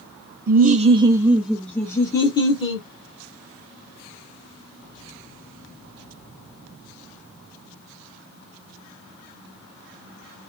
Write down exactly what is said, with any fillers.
(no speech)